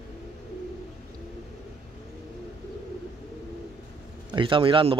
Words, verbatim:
Ahí está mirando.